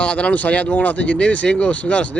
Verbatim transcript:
ਰਾਤ ਨਾਲ ਨੂੰ ਸਜ਼ਾ ਦਿਵਾਉਣ ਵਾਸਤੇ ਜਿੰਨੇ ਵੀ ਸਿੰਘ ਸੰਘਰਸ਼ ਦੇ